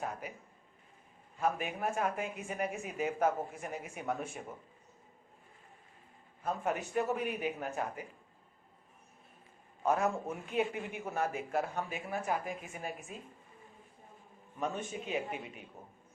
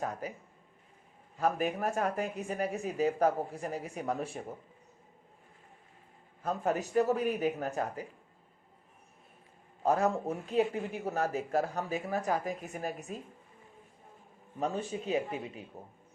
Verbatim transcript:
चाहते, हम देखना चाहते हैं किसी न किसी देवता को, किसी न किसी मनुष्य को। हम फरिश्ते को भी नहीं देखना चाहते और हम उनकी एक्टिविटी को ना देखकर हम देखना चाहते हैं किसी न किसी मनुष्य की एक्टिविटी को।